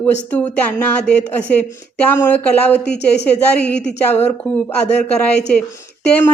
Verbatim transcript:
वस्तू त्यांना देत असे. त्यामुळे कलावतीचे शेजारीही तिच्यावर खूप आदर करायचे. ते